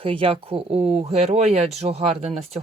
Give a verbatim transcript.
як у героя Джо Гардена з цього